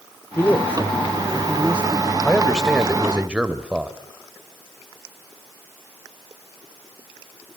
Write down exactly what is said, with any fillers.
I understand it was a German thought.